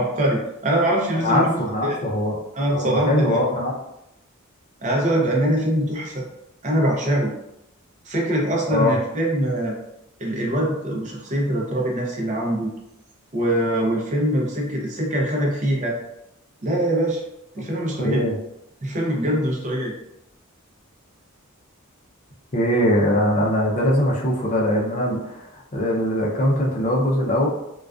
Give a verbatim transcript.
عبقري. انا ما اعرفش نزل عارفه منه عارفه ايه. هو انا هو اتصدمت حلو اه ليه. انا انا عايز اقول لك بامانه فيلم تحفه، انا بعشقه. فكره اصلا ان اه الفيلم آه، ال- الواد وشخصيه الاضطراب النفسي اللي عنده و- والفيلم وسكه السكه اللي خدك فيها. لا لا يا باشا، الفيلم مش طبيعي. اوكي الفيلم بجد مش طبيعي. اوكي انا أنا ده لازم اشوفه ده، لان انا الاكونتنت اللي هو الجزء الاول